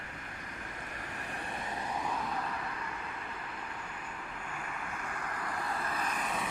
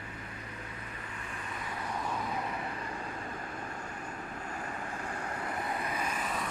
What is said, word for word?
(no speech)